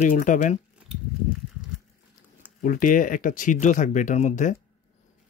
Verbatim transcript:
উল্টাবেন, উল্টিয়ে একটা ছিদ্র থাকবে এটার মধ্যে,